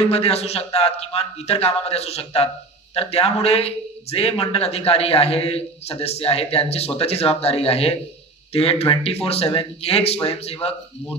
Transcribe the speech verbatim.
मध्ये असू शकतात किंवा इतर कामामध्ये असू शकतात. तर त्यामुळे जे मंडल अधिकारी आहे, सदस्य आहे, त्यांची स्वतःची जबाबदारी आहे. ते ट्वेंटी फोर सेव्हन एक स्वयंसेवक